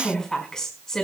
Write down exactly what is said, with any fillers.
Fairfax. So